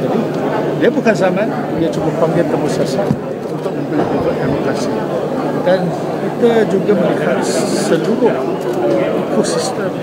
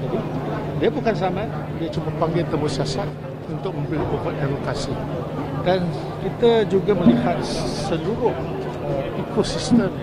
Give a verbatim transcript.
Dia bukan zaman, dia cuba panggil temu siasat untuk membeli obat demokrasi. Dan kita juga melihat seluruh ekosistem